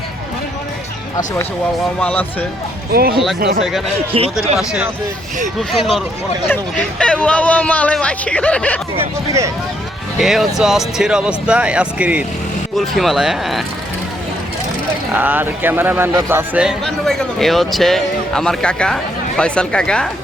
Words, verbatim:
আশেপাশে মাল আছে লাগতেছে এখানে নদীর পাশে খুব সুন্দর অনুভূতি। এ হচ্ছে অস্থির অবস্থা আজকের ঈদ কুলফি মেলায়। হ্যাঁ, আর ক্যামেরাম্যানরা তো আছে। এ হচ্ছে আমার কাকা ফয়সাল কাকা।